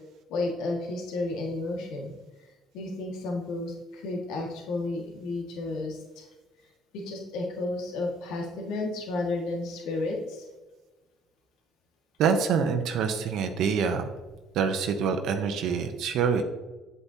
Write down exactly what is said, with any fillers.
weight of history and emotion. Do you think some books could actually be just be just echoes of past events rather than spirits? That's an interesting idea, the residual energy theory.